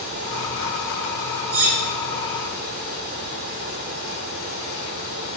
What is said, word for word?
(no speech)